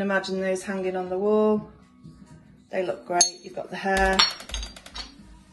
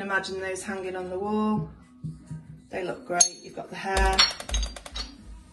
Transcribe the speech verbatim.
Imagine those hanging on the wall. They look great. You've got the hair.